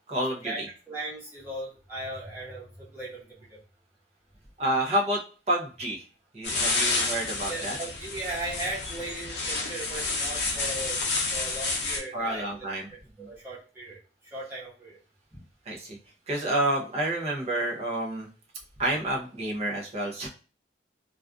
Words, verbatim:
Call of Duty. Clients is all I I also played on computer. Uh, how about P U B G? You- Have you heard about Yes, that P U B G I had played in computer, but not for a, for a long period for a time. long Just time? for a short period, short time of period. I see. Because um, I remember um, I'm a gamer as well. So